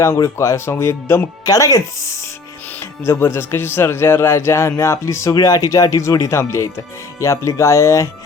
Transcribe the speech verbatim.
रांगोळी काय सांगू एकदम कडाकेच जबरदस्त. कशी सर्जा राजा आणि आपली सगळी आठीच्या आठी जोडी थांबली आहे इथं. ही आपली गाय आहे.